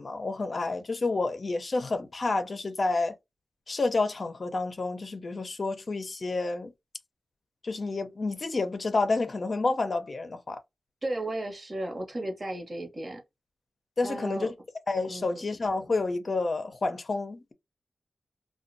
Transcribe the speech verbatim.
嘛，我很爱，就是我也是很怕，就是在社交场合当中，就是比如说说出一些，就是你也你自己也不知道，但是可能会冒犯到别人的话。对，我也是，我特别在意这一点。但是可能就是在手机上会有一个缓冲。